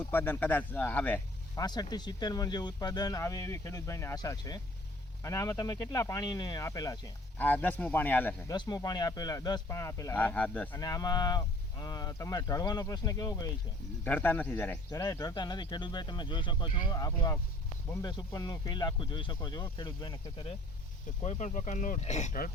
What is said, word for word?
ઉત્પાદન કદાચ આવે પાસઠ થી સિત્તેર મણ જેવું ઉત્પાદન આવે એવી ખેડૂતભાઈને આશા છે. અને આમાં તમે કેટલા પાણીને આપેલા છે? આ દસમું પાણી આલે છે. દસમું પાણી આપેલા, દસ પાણ આપેલા. હા હા દસ. અને આમાં તમે ઢળવાનો પ્રશ્ન કેવો કરે છે? ઢળતા નથી, જરાય જરાય ઢળતા નથી. ખેડૂતભાઈ તમે જોઈ શકો છો, આપણું આ બોમ્બે સુપરનું ફિલ્ડ આખું જોઈ શકો છો ખેડૂતભાઈના ખેતરે, કોઈ પણ પ્રકારનો ઢળતા